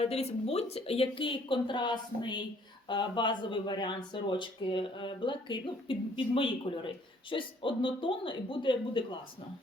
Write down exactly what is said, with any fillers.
Дивіться, будь-який контрастний базовий варіант сорочки, блакит, ну, під, під мої кольори. Щось однотонне і буде, буде класно.